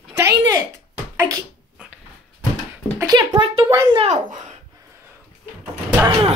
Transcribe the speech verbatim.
Dang it! I can't, I can't break the window! Ah.